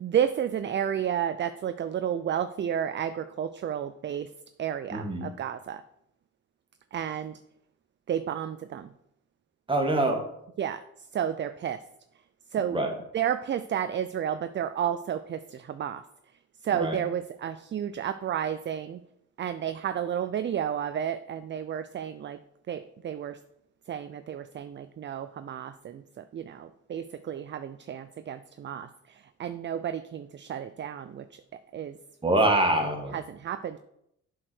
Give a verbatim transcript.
this is an area that's like a little wealthier agricultural based area mm-hmm. of Gaza. And they bombed them. Oh no. Yeah. So they're pissed. So right. they're pissed at Israel, but they're also pissed at Hamas. So right. there was a huge uprising, and they had a little video of it, and they were saying like they they were saying that they were saying like no Hamas, and so you know basically having chants against Hamas, and nobody came to shut it down, which is wow hasn't happened